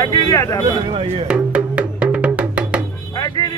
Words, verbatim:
Agiri Adaba. Agiri.